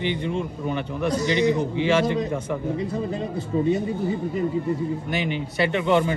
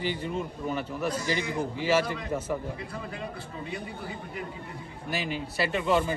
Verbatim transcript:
ਜ਼ਰੂਰ ਕਰਵਾਉਣਾ ਚਾਹੁੰਦਾ ਸੀ, ਜਿਹੜੀ ਵੀ ਹੋਊਗੀ ਅੱਜ ਦੱਸ ਸਕਦਾ। ਵਕੀਲ ਸਾਹਿਬ ਜਗ੍ਹਾ ਕਸਟੋਡੀਅਨ ਦੀ ਤੁਸੀਂ ਪ੍ਰਚਾਰ ਕੀਤੇ ਸੀ? ਨਹੀਂ ਨਹੀਂ, ਸੈਂਟਰ ਗਵਰਨਮੈਂਟ